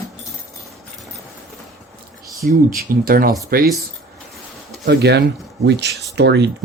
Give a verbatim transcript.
huge internal space, again, which storage